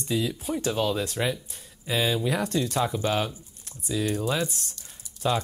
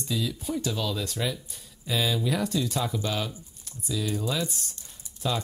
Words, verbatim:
the point of all this, right? And we have to talk about, let's see, let's talk